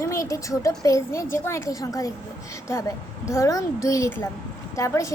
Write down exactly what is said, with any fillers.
তুমি একটি ছোট পেজ নিয়ে যে কোনো একটি সংখ্যা লিখবে হবে। ধরুন দুই লিখলাম, তারপরে